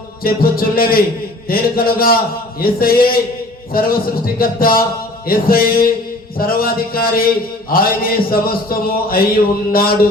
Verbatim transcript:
చెప్పుచున్నవి దేనికనగా యేసయ్యే సర్వ సృష్టికర్త, యేసయ్యే సర్వాధికారి, ఆయనే సమస్తము అయి ఉన్నాడు.